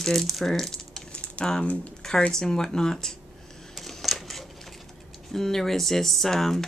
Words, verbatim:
good for um, cards and whatnot. And there was this um,